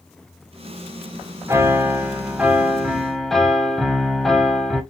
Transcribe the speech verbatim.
(no speech)